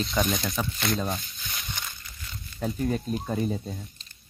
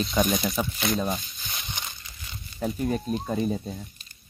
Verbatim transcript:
Click कर लेते हैं, सब सही लगा, सेल्फी भी क्लिक कर ही लेते हैं।